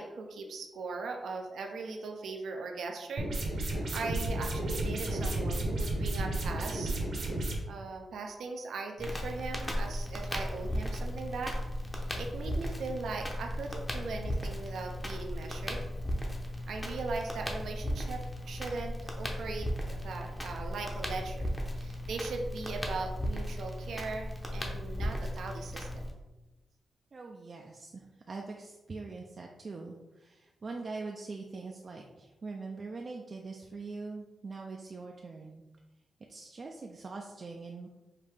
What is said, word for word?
who keeps score of every little favor or gesture. I actually dated someone who would bring up past, uh, past things I did for him as if I owed him something back. It made me feel like I could do anything without being measured. I realized that relationship shouldn't operate that uh, like a ledger. They should be about mutual care and not a tally system. Oh, yes, I've experienced that too. One guy would say things like, "Remember when I did this for you? Now it's your turn." It's just exhausting and